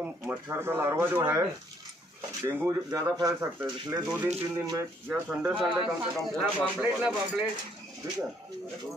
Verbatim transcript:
मच्छर का लार्वा जो है डेंगू ज्यादा फैल सकता है, इसलिए दो दिन तीन दिन में या संडे संडे कम से कम ठीक है।